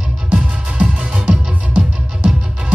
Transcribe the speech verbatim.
(no speech)